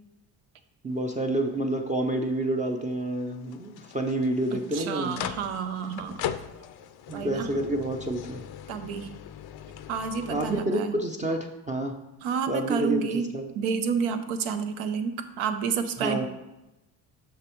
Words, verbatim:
बहुत सारे लोग मतलब कॉमेडी वीडियो डालते हैं, फनी वीडियो देखते हैं। अच्छा हाँ हाँ हाँ तो ऐसे करके बहुत चलते हैं। तभी आज ही पता लगा है कुछ स्टार्ट। हाँ हाँ मैं करूँगी, भेजूंगी आपको चैनल का लिंक, आप भी सब्सक्राइब